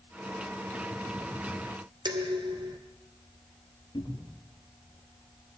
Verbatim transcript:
(no speech)